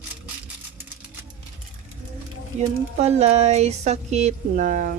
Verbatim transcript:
Yun pala'y sakit ng